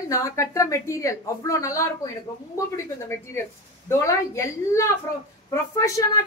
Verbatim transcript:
நான் கட்டுற மெட்டீரியல் அவ்வளவு நல்லா இருக்கும். எனக்கு ரொம்ப பிடிக்கும் இந்த மெட்டீரியல். டோலா எல்லா ப்ரொஃபஷனா